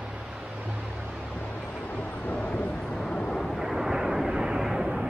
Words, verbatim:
(no speech)